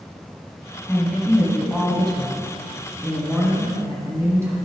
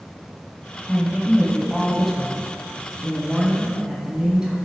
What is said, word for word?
I am thinking of you all the time, in the morning and at the noontime.